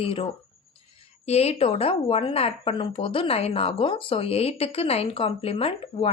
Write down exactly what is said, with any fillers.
Zero. எயிட்டோட one add பண்ணும்போது nine ஆகும். So எயிட்டுக்கு நைன் காம்ப்ளிமெண்ட் ஒன்.